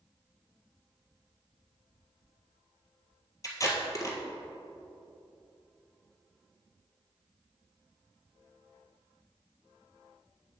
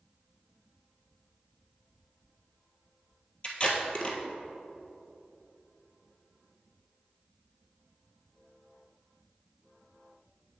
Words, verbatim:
(no speech)